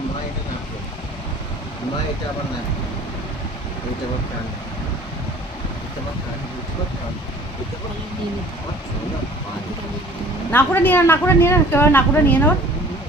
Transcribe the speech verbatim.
মা এটা না মা এটা আবার না এটা আবার কান এটা আবার কান এটা আবার কান এটা আবার নিয়ে নিয়ে না করে নিয়ে না করে নিয়ে না কেউ না করে নিয়ে নাও